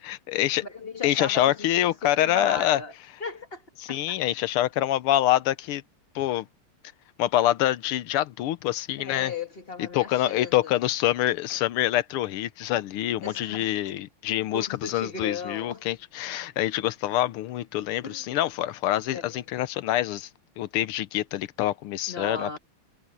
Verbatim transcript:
A gente, Mas a gente a gente achava achava que o cara super era. nada. Sim, a gente achava que era uma balada que, pô, uma balada de, de adulto, assim, né? É, eu ficava E me tocando, e achando. tocando Summer, Summer Electro Hits ali, um monte de, de música Música do dos anos dois mil Tigrão. que a gente, a gente gostava muito, eu lembro, sim, não, fora, fora as, É, as internacionais, os- o David Guetta ali que tava começando, a não.